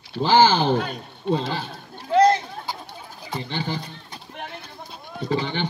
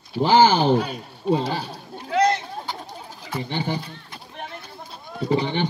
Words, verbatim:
Wow, wala. Sinasak. Kumanas.